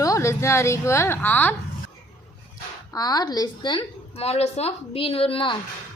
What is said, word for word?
less than or equal or or less than modulus of b ன்னு வருமா